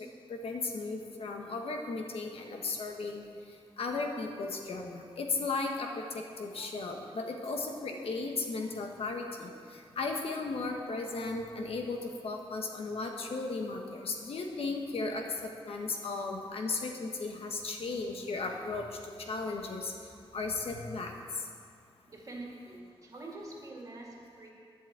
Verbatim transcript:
prevents me from overcommitting and absorbing other people's drama. It's like a protective shield, but it also creates mental clarity. I feel more present and able to focus on what truly matters. Do you think your acceptance of uncertainty has changed your approach to challenges or setbacks? Definitely, challenges feel less